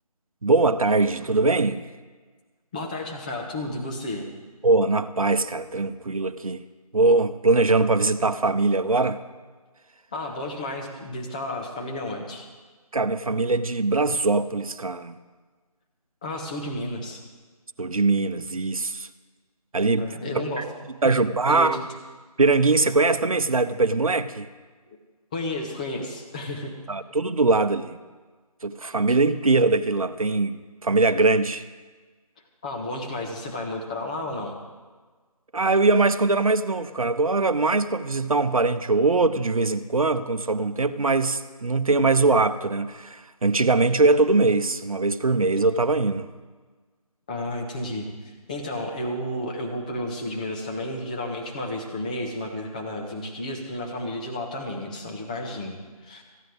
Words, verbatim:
Boa tarde, tudo bem? Boa tarde, Rafael. Tudo e você? Ô, na paz, cara, tranquilo aqui. Vou planejando para visitar a família agora. Ah, bom demais visitar a família onde? Cara, minha família é de Brasópolis, cara. Ah, sul de Minas. Sou de Minas, isso. Ali, Eu fica não gosto. perto de Itajubá. Eu Piranguinho, você conhece também? Cidade do Pé de Moleque? conheço, conheço. Tá tudo do lado ali. Tô com a família inteira daquele lá. Tem família grande. Ah, bom demais. E você vai muito para lá ou não? Ah, eu ia mais quando era mais novo, cara. Agora, mais para visitar um parente ou outro, de vez em quando, quando sobra um tempo, mas não tenho mais o hábito, né? Antigamente eu ia todo mês, uma vez por mês eu tava indo. Ah, entendi. Então, eu, eu vou para o sul de Minas também, geralmente uma vez por mês, uma vez a cada vinte dias, tem minha família de lá também, eles são de Varginha.